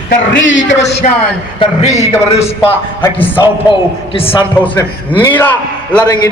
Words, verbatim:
Kari ka basngan, kari ka baruspa, haki saupo, ki santos ne, ngila lareng